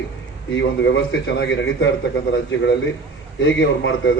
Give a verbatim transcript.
ಈ ಒಂದು ವ್ಯವಸ್ಥೆ ಚೆನ್ನಾಗಿ ನಡೀತಾ ಇರತಕ್ಕಂಥ ರಾಜ್ಯಗಳಲ್ಲಿ ಹೇಗೆ ಅವ್ರು ಮಾಡ್ತಾ ಇದ್ದಾರೆ